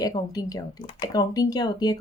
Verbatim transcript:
Accounting क्या होती है? अकाउंटिंग क्या होती है?